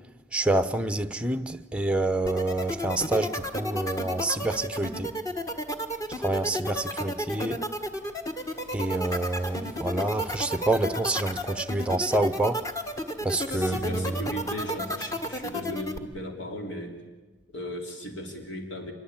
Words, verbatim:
Je suis à la fin de mes études et euh, je fais un stage du coup euh, en cybersécurité. Je travaille en cybersécurité et euh, voilà. Après, je sais pas honnêtement si j'ai envie de continuer dans ça ou pas parce que. Cybersécurité, je suis désolé de couper la parole, mais euh, cybersécurité avec